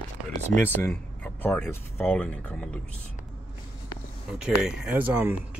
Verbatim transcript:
but it's missing a part, has fallen and come loose. Okay, as I'm